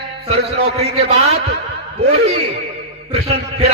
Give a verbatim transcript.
service नौकरी के बाद वो ही प्रश्न फिर